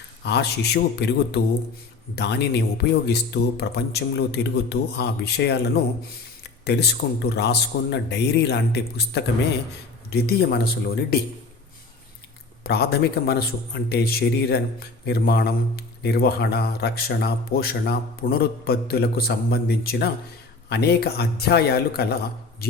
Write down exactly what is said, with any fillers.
ఆ శిశువు పెరుగుతూ దానిని ఉపయోగిస్తూ ప్రపంచంలో తిరుగుతూ ఆ విషయాలను తెలుసుకుంటూ రాసుకున్న డైరీ లాంటి పుస్తకమే ద్వితీయ మనసులోని డి. ప్రాథమిక మనసు అంటే శరీర నిర్మాణం, నిర్వహణ, రక్షణ, పోషణ, పునరుత్పత్తులకు సంబంధించిన అనేక అధ్యాయాలు కల